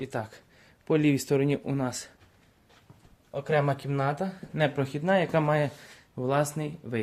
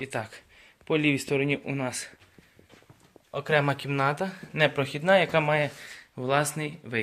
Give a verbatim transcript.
І так, по лівій стороні у нас окрема кімната, непрохідна, яка має власний вихід.